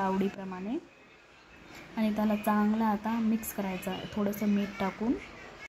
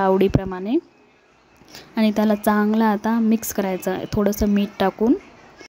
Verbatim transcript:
आवडीप्रमाणे आणि त्याला चांगलं आता मिक्स करायचं. थोडंसं मीठ टाकून